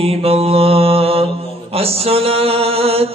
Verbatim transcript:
الله الصلاة